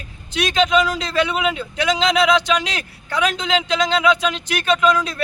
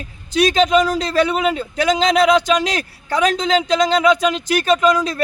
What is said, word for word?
చీకట్లో నుండి వెలుగులండి తెలంగాణ రాష్ట్రాన్ని, కరెంటు లేని తెలంగాణ రాష్ట్రాన్ని చీకట్లో నుండి